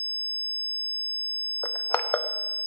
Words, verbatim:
(no speech)